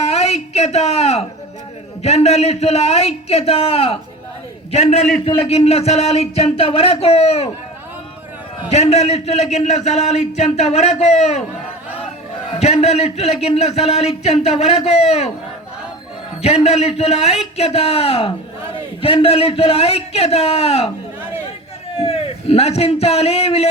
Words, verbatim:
ఐక్యత, జర్నలిస్టుల ఐక్యత. జర్నలిస్టులకు ఇండ్ల స్థలాలు ఇచ్చేంత వరకు జర్నలిస్టులకు ఇండ్ల స్థలాలు ఇచ్చేంత వరకు జర్నలిస్టులకు ఇండ్ల స్థలాలు ఇచ్చేంత వరకు జర్నలిస్టుల ఐక్యత, జర్నలిస్టుల ఐక్యత. నశించాలి